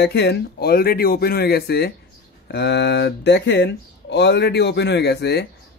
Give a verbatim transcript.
দেখেন already open হয়ে গেছে, দেখেন অলরেডি ওপেন হয়ে গেছে।